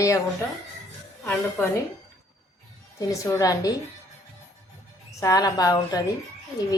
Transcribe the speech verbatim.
వేయకుండా వండుకొని తిని చూడండి, చాలా బాగుంటుంది. ఇవి